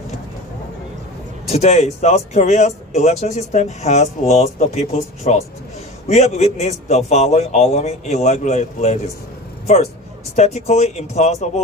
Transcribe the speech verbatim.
Today, South Korea's election system has lost the people's trust. We have witnessed the following alarming irregularities. First, statistically implausible